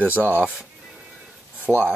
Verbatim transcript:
this off flush.